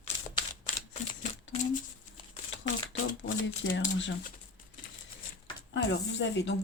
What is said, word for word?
sept septembre, trois octobre pour les vierges. Alors, vous avez donc